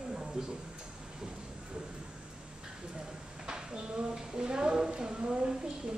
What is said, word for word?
Ulang tahun P